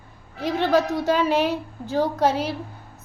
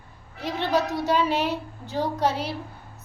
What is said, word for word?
Ibn Battuta ने, जो करीब